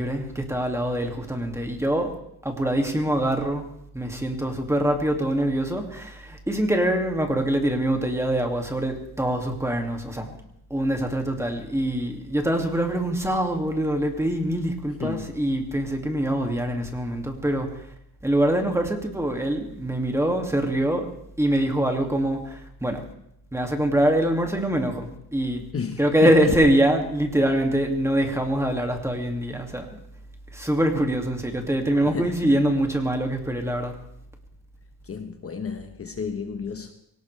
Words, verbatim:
que estaba al lado de él justamente. Y yo, apuradísimo, agarro, me siento súper rápido, todo nervioso. Y sin querer, me acuerdo que le tiré mi botella de agua sobre todos sus cuadernos. O sea, un desastre total. Y yo estaba súper avergonzado, boludo. Le pedí mil disculpas mm. y pensé que me iba a odiar en ese momento. Pero en lugar de enojarse, tipo, él me miró, se rió y me dijo algo como, bueno, me vas a comprar el almuerzo y no me enojo. Y creo que desde ese día, literalmente, no dejamos de hablar hasta hoy en día. O sea, súper curioso, en serio. Te, terminamos coincidiendo mucho más de lo que esperé, la verdad. Qué buena, qué sé, qué curioso.